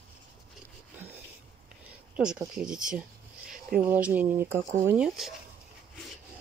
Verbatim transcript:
Тоже, как видите, переувлажнения никакого нет.